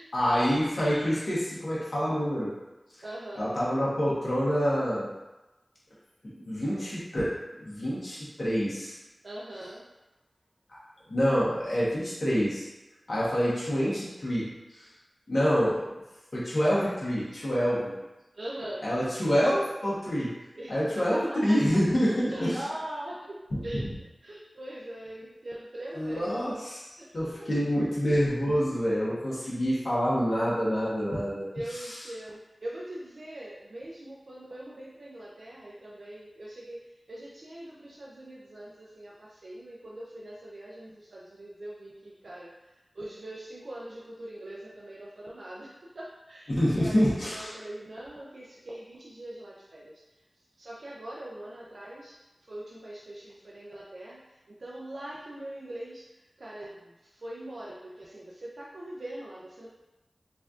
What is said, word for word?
Aí falei que eu esqueci como é que fala número. Ela Aham. tava na poltrona vinte e tre vinte e três. Aham. Não, é vinte e três. Aí eu falei twenty-three. Não, foi twelve three, twelve. Aham. Ela, twelve ou three? Aí eu, twelve three. Ah! Pois é, entendo plenamente. Nossa, eu fiquei muito nervoso, velho. Eu não consegui falar nada, nada, nada. Eu entendo. Eu vou te dizer, mesmo quando eu mudei pra Inglaterra e também eu cheguei, eu já tinha ido para os Estados Unidos antes, assim, a passeio, e quando eu fui nessa viagem nos Estados Unidos eu vi que, cara, os meus cinco anos de cultura inglesa também não foram nada. E aí eu falei, não, eu fiz- fiquei vinte dias lá de férias. Só que agora, um ano atrás, foi o último país que eu estive, foi na Inglaterra. Então lá que o meu inglês, cara, foi embora. Porque assim, você tá convivendo lá, você não